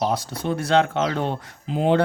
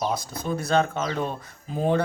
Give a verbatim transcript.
past. So these are called uh, modern